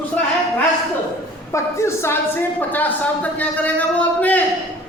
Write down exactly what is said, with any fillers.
दूसरा है गृहस्थ, पच्चीस साल से पचास साल तक क्या करेगा वो अपने